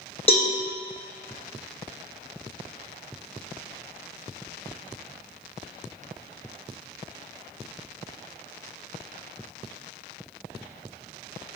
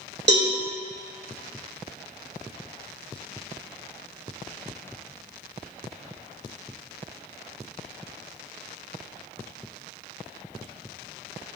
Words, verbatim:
(no speech)